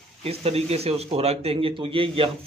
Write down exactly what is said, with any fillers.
इस तरीके से उसको रख देंगे। तो ये यहाँ